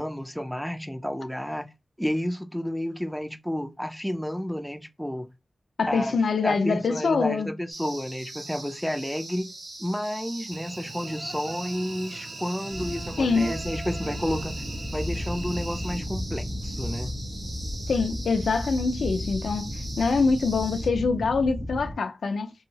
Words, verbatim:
o seu marcha em tal lugar. E aí isso tudo meio que vai, tipo, afinando, né? Tipo, a personalidade, a, a personalidade da, pessoa. da pessoa, né? Tipo assim, ah, você é alegre, mas nessas condições, quando isso acontece, aí, tipo assim, vai colocando, vai deixando o negócio mais complexo, né? Sim, exatamente isso. Então, não é muito bom você julgar o livro pela capa, né?